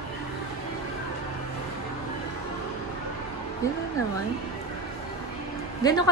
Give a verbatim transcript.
Yun na naman. Gano'n ka